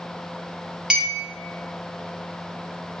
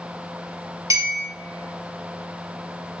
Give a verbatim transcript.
(no speech)